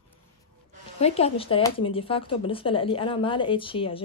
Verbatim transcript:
وهيك كانت مشترياتي من ديفاكتو. بالنسبة لي أنا ما لقيت شيء